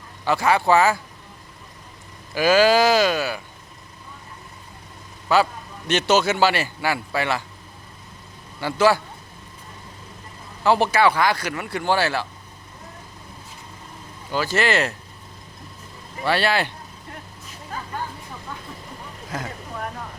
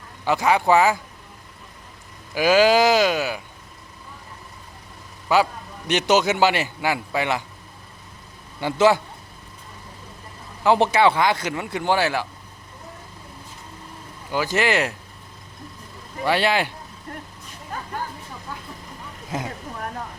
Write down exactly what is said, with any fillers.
เอาขาขวาเออปั๊บดีดตัวขึ้นบ่นี่นั่นไปละนั่นตัวเอาบ่ก้าวขาขึ้นมันขึ้นบ่ได้แล้วโอเคไว้ยาย